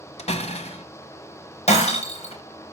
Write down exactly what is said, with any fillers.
(no speech)